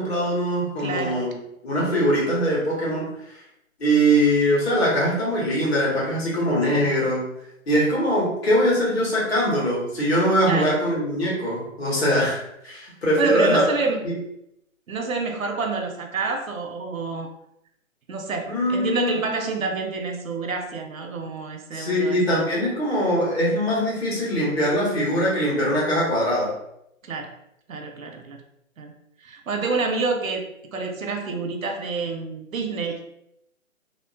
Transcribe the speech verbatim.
comprado unos Claro. como unas figuritas de Pokémon y, o sea, la caja está muy linda, el empaque es así como negro. Y es como, ¿qué voy a hacer yo sacándolo si yo no voy a jugar Claro. con el muñeco? O sea, Bueno, prefiero pero, ¿no dejar se ve y no se ve mejor cuando lo sacás o o no sé? Entiendo que el mm, packaging también tiene su gracia, ¿no? Como ese sí, uno y dice también es como, es más difícil limpiar la figura que limpiar una caja cuadrada. Claro, claro, claro, claro, claro. Bueno, tengo un amigo que colecciona figuritas de Disney.